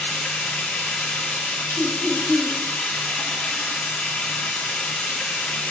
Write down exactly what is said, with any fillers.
(no speech)